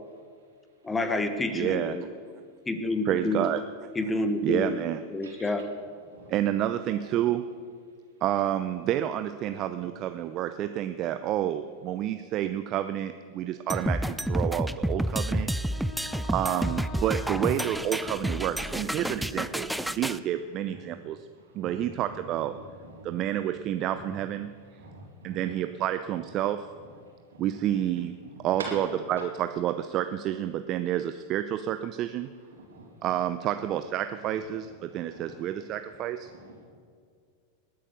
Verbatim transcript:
I like how you're teaching. Yeah. Keep doing. Praise doing, God. Keep doing. Yeah, man. Praise God. And another thing too, um, they don't understand how the new covenant works. They think that, oh, when we say new covenant, we just automatically throw out the old covenant. Um, but the way the old covenant works, and here's an example. Jesus gave many examples, but he talked about the manna which came down from heaven, and then he applied it to himself. We see all throughout the Bible it talks about the circumcision, but then there's a spiritual circumcision. Um, talks about sacrifices, but then it says we're the sacrifice.